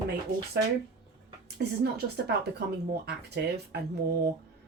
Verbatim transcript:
may also, this is not just about becoming more active and more